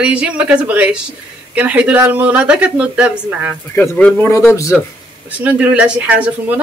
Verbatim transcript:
يجي ما كتبغيش كنحيدوا لها الموناضه كتنوض دابز معاه. كتبغي الموناضه بزاف. شنو نديروا لها شي حاجه في الموناضه؟